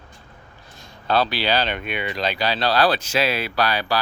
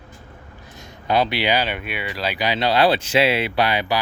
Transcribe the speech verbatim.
I'll be out of here. Like I know, I would say by by.